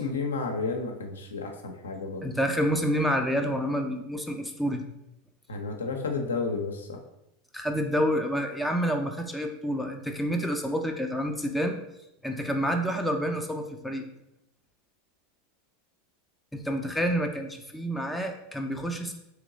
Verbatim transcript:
ليه مع الريال ما كانش احسن حاجه انت برضه. اخر موسم ليه مع الريال هو عمل موسم اسطوري. يعني هو تقريبا خد الدوري بس صح؟ خد الدوري ما- يا عم لو ما خدش اي بطوله، انت كميه الاصابات اللي كانت عند زيدان، انت كان معدي واحد وأربعين اصابه في الفريق. انت متخيل ان ما كانش فيه معاه، كان بيخش